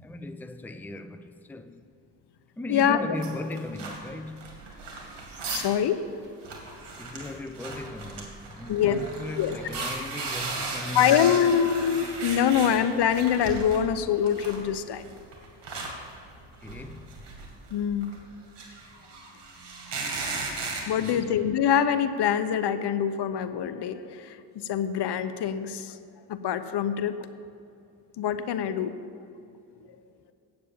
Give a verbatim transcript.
I mean, it's just a year, but it's still. I mean, you do have your Yeah, birthday coming up, right? sorry. You do have your birthday coming up. And so Yes, before it, yes. like, you know, any just I planning to. am. No, no, I am planning that I'll go on a solo trip this time. Okay. Hmm. What do you think? Do you have any plans that I can do for my birthday? Some grand things apart from trip? What can I do?